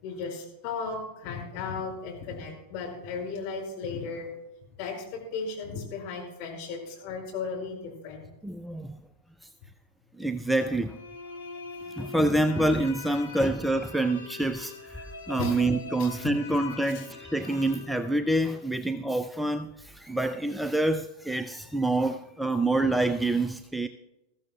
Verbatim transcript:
You just talk, hang out, and connect. But I realized later the expectations behind friendships are totally different. Exactly. For example, in some cultures, friendships uh, mean constant contact, checking in every day, meeting often, but in others, it's more uh, more like giving space.